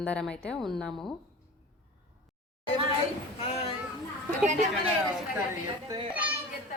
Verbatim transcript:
అందరం అయితే ఉన్నాము.